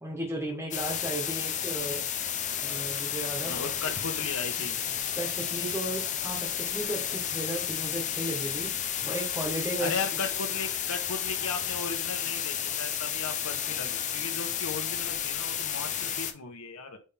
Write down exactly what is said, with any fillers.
उनकी जो remake last आई थी मुझे याद है कठपुतली आई थी। कठपुतली तो हाँ कठपुतली तो अच्छी ट्रेलर थी, मुझे अच्छी लगी थी और एक क्वालिटी का। अरे यार कठपुतली कठपुतली की आपने ओरिजिनल नहीं देखी शायद, तभी आपको अच्छी लगी, क्योंकि जो उसकी ओरिजिनल थी ना वो तो मास्टरपीस मूवी है यार।